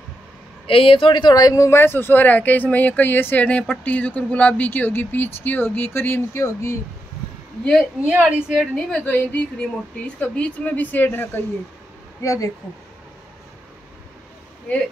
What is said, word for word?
ये थोड़ी थोड़ा महसूस हो रहा है कि इसमें ये कई शेड है, पट्टी जो गुलाबी की होगी, पीच की होगी, क्रीम की होगी। ये ये वाली शेड नहीं मैं तो ये दिख रही मोटी, इसका बीच में भी शेड है कई। ये देखो ये